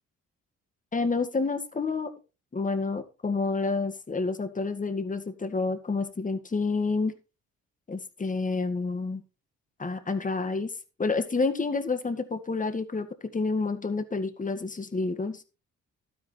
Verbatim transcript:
Eh, me gustan más como, bueno, como las, los autores de libros de terror como Stephen King, este, mm, ah, Anne Rice. Bueno, Stephen King es bastante popular, yo creo, porque tiene un montón de películas de sus libros.